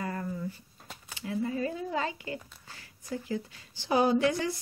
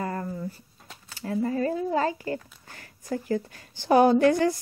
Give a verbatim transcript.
um, and I really like it. So cute. So this is